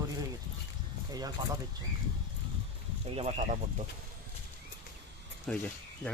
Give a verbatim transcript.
তৈরি হয়ে গেছে। এই যে পাতা দিচ্ছে, এই যে আমার সাদা পদ্ম, এই যে